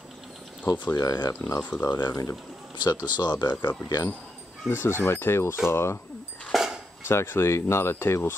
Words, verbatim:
Hopefully I have enough without having to set the saw back up again. This is my table saw. It's actually not a table